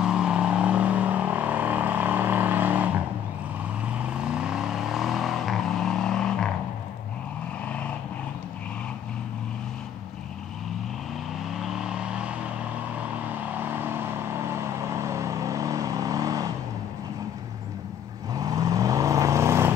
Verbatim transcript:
(no speech)